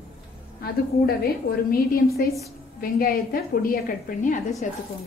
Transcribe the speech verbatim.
அது கூடவே ஒரு மீடியம் சைஸ் வெங்காயத்தை பொடியா கட் பண்ணி அதை சேர்த்துக்கோங்க.